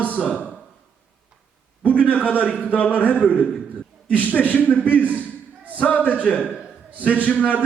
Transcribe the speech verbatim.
Bugüne kadar iktidarlar hep öyle gitti. İşte şimdi biz sadece seçimlerde